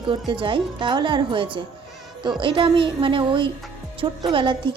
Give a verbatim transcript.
করতে যাই তাহলে আর হয়েছে। তো এটা আমি মানে ওই ছোট্টবেলার থেকে